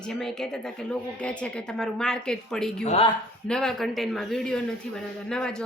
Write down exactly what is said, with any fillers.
જેમાં કહેતા હતા કે લોકો કહે છે કે તમારું માર્કેટ પડી ગયું, નવા કન્ટેન્ટમાં વિડીયો નથી બનાવતા, નવા જો